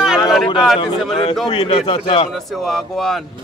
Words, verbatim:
All of the artists, the dub plate for them, I say what go on.